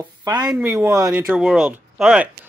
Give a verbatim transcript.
Find me one, Interworld. All right.